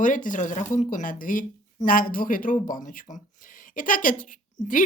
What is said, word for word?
говорити з розрахунку на дві, на двохлітрову баночку. І так я дві